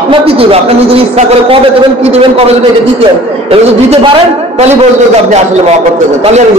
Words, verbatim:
আপনার দিতে হবে, আপনি নিজের ইচ্ছা করে কবে দেবেন, কি দেবেন, কবে দেবেন, এটা দিতে হবে। এবার যদি দিতে পারেন তাহলে বলতে হবে আপনি আসলে মহব্বত করেছেন, তাহলে